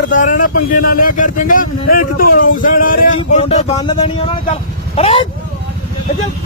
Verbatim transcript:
ਸਰਦਾਰਾਂ ਨਾਲ ਪੰਗੇ ਨਾ ਲਿਆ ਕਰ ਚੰਗਾ। ਇੱਕ ਤੋਂ ਰੌਂਗ ਸਾਈਡ ਆ ਰਿਹਾ, ਬੰਨ ਦੇਣੀ ਉਹਨਾਂ ਨੇ। ਚੱਲ